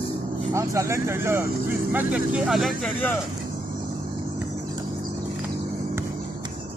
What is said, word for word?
Entre à l'intérieur. Mets tes pieds à l'intérieur.